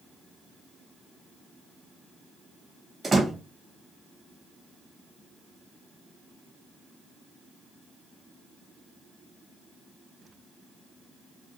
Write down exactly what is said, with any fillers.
(no speech)